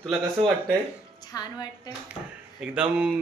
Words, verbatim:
तुला कसं वाटतंय? छान वाटतंय एकदम.